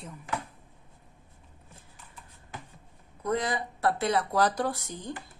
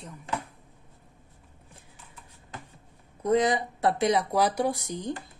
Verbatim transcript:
Voy a papel A cuatro, sí.